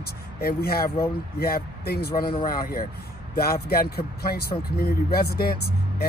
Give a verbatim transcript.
and we have rolling, we have things running around here. I've gotten complaints from community residents. And